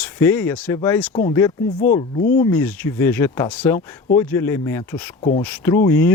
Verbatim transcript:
feias você vai esconder com volumes de vegetação ou de elementos construídos